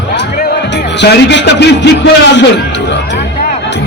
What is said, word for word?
চারিদিকটা প্লিজ ঠিক করে রাখবেন।